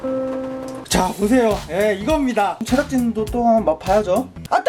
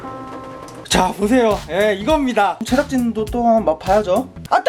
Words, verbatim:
자 보세요. 예, 이겁니다. 제작진도 또 한번 봐야죠. 아